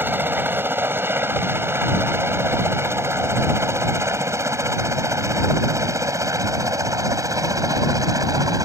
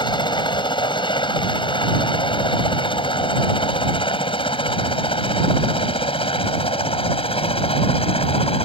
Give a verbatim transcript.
(no speech)